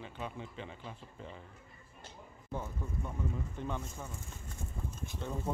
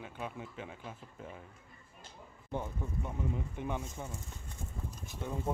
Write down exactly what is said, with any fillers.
អ្នកខ្លះនៅពាក់អ្នកខ្លះសុទ្ធពាក់ហើយបកបកមើលមើលពេញមកអ្នកខ្លះទៅបង